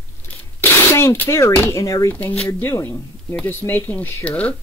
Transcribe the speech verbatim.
Same theory in everything you're doing. You're just making sure